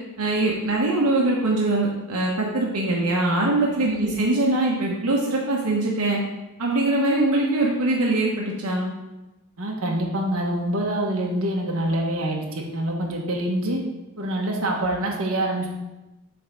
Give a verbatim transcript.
அ எ நெறைய உணவுகள் கொஞ்சம் அ கத்திருப்பீங்க இல்லையா? ஆரம்பத்தில இப்படி செஞ்சேன்னா, இப்ப இவ்ளோ சிறப்பா செஞ்சுட்டேன். அப்படிங்கிற மாரி உங்களுக்கே ஒரு புரிதல் ஏற்பட்டுச்சா? ஆ கண்டிப்பாங்க. அது ஒன்பதாவதுலேருந்து எனக்கு நல்லாவே ஆயிடுச்சு. நல்லா கொஞ்சம் தெளிஞ்சு, ஒரு நல்ல சாப்பாடெல்லாம் செய்ய ஆரம்பிச்சுட்டேன்.